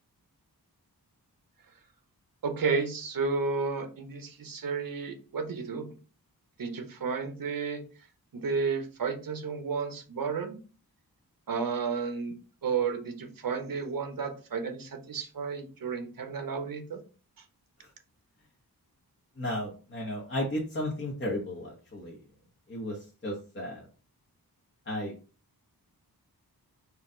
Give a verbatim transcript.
Okay, so in this history, what did you do? Did you find the the five thousand ones button, and or did you find the one that finally satisfied your internal auditor? No, I know. I did something terrible actually. It was just sad. I